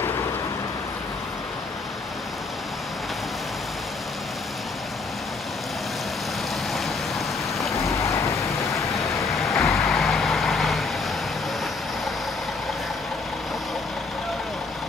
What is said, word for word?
(no speech)